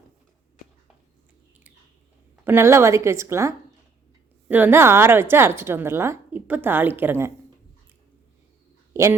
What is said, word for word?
இப்போ நல்லா வதக்கி வச்சுக்கலாம். இது வந்து ஆற வச்சு அரைச்சிட்டு வந்துடலாம். இப்போ தாளிக்கிறேங்க. எண்ணெய்